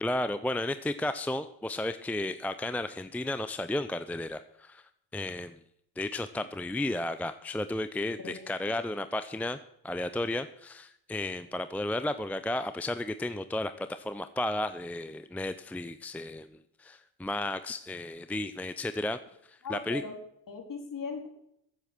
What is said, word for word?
Claro, bueno, en este caso, vos sabés que acá en Argentina no salió en cartelera. Eh, de hecho, está prohibida acá. Yo la tuve que descargar de una página aleatoria eh, para poder verla, porque acá, a pesar de que tengo todas las plataformas pagas de Netflix, eh, Max, eh, Disney, etcétera, la Ah, pero peli... qué eficiente.